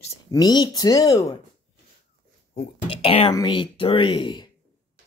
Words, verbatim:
Me too. And me three.